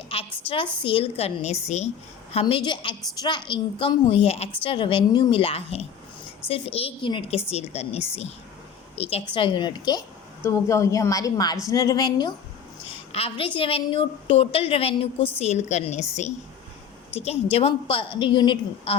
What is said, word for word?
Extra cell करने से हमें जो एक्स्ट्रा इनकम हुई है, एक्स्ट्रा रेवेन्यू मिला है सिर्फ एक यूनिट के सेल करने से, एक एक्स्ट्रा यूनिट के, तो वो क्या होगी हमारी marginal revenue. Average revenue total revenue को सेल करने से, ठीक है, जब हम पर यूनिट